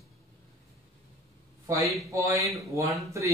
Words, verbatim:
five point one three